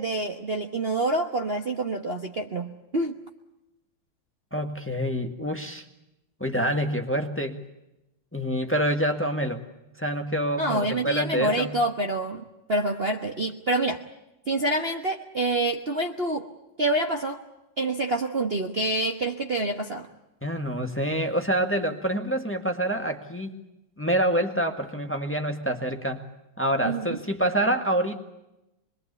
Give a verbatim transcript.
de, del inodoro por más de cinco minutos, así que no. Ok, ush. Uy, dale, qué fuerte. Y, pero ya tómelo. O sea, no quedó No, como obviamente ya secuelas de mejoré y eso. todo, pero, pero fue fuerte. Y, pero mira, sinceramente, eh, tú en tu, ¿qué hubiera pasado en ese caso contigo? ¿Qué crees que te debería pasar? Ya no sé. O sea, de lo- por ejemplo, si me pasara aquí, mera vuelta, porque mi familia no está cerca. Ahora, so- Ujú. si pasara ahorita.